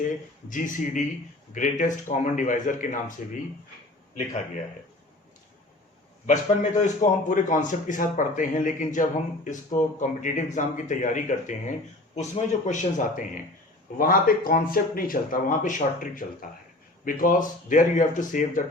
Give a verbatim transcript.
जी C D greatest common divisor के नाम से भी लिखा गया है। बचपन में तो इसको हम पूरे कॉन्सेप्ट के साथ पढ़ते हैं, लेकिन जब हम इसको कॉम्पिटिटिव एग्जाम की तैयारी करते हैं उसमें जो क्वेश्चंस आते हैं वहां पे कॉन्सेप्ट नहीं चलता, वहां पे शॉर्ट ट्रिक चलता है, because there you have to save the